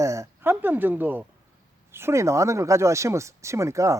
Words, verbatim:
한 뼘 정도 순이 나가는 걸 가져와 심었, 심으니까